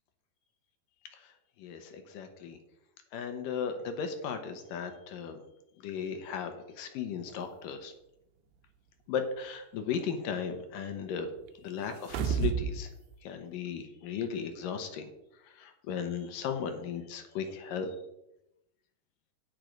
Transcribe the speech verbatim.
Yes, exactly. And uh, the best part is that uh, they have experienced doctors, but the waiting time and uh, the lack of facilities can be really exhausting when someone needs quick help.